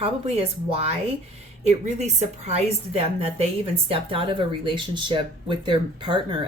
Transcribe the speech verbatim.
probably is why it really surprised them that they even stepped out of a relationship with their partner